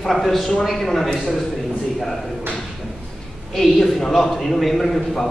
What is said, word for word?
fra persone che non avessero esperienze di carattere politico. E io fino all'otto di novembre mi occupavo